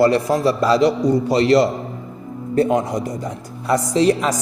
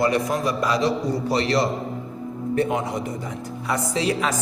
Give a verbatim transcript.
مخالفان و بعدا اروپایی‌ها به آنها دادند. هسته